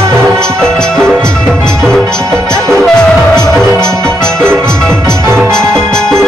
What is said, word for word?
(no speech)